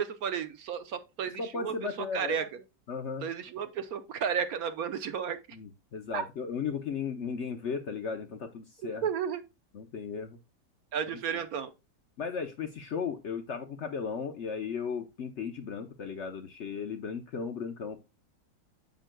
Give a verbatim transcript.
isso eu falei, só, só, só existe só uma pessoa bater, careca. Uhum. Só existe uma pessoa careca na banda de rock. Hum, exato. É o único que ninguém vê, tá ligado? Então tá tudo certo. Não tem erro. É a diferentão. Mas é, tipo, esse show, eu tava com cabelão e aí eu pintei de branco, tá ligado? Eu deixei ele brancão, brancão.